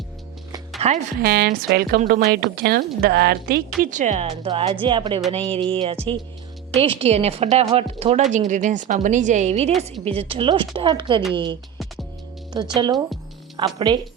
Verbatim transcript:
Hi friends, welcome to my YouTube channel the Aarti kitchen. તો આજે આપણે બનાવી રહ્યા છીએ ટેસ્ટી અને ફટાફટ થોડા જ ઇન્ગ્રીડિયન્ટ્સમાં બની જાય એવી રેસીપી. તો ચલો સ્ટાર્ટ કરીએ. તો ચલો આપણે